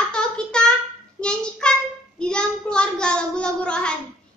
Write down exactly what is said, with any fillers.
atau kita nyanyikan di dalam keluarga lagu-lagu rohani.